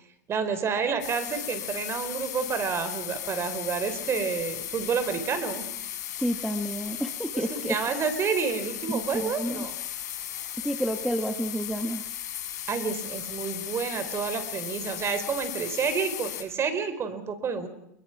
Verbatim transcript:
La donde sale de la cárcel que entrena a un grupo para jugar, para jugar este fútbol americano. Sí, también. ¿Cómo es que se llama esa serie? ¿El último juego? No. Sí, creo que algo así se llama. Ay, es, es muy buena toda la premisa. O sea, es como entre serie y con, serie y con un poco de humor.